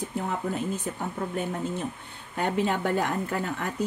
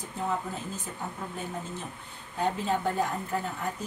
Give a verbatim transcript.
Isip nyo nga po na inisip ang problema ninyo. Kaya binabalaan ka ng ating